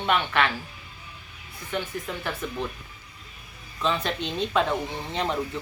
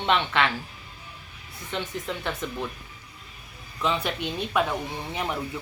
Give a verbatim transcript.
Mengembangkan sistem-sistem tersebut. Konsep ini pada umumnya merujuk